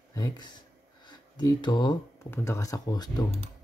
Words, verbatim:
Next. Dito, pupunta ka sa custom.